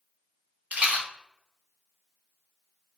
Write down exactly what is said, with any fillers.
(no speech)